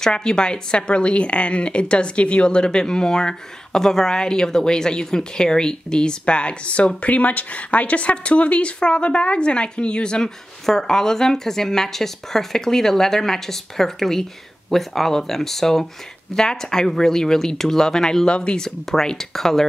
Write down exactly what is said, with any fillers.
strap you buy it separately, and it does give you a little bit more of a variety of the ways that you can carry these bags. So pretty much I just have two of these for all the bags, and I can use them for all of them because it matches perfectly. The leather matches perfectly with all of them. So that I really, really do love, and I love these bright colors.